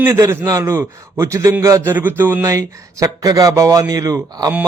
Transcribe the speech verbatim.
అన్ని దర్శనాలు ఉచితంగా జరుగుతూ ఉన్నాయి. చక్కగా భవానీలు అమ్మ